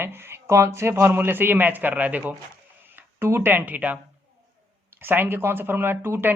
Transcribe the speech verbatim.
कौन से फॉर्मूले से ये मैच कर रहा है, देखो टू टेन थीटा, साइन के कौन से फॉर्मूला है, टू टेन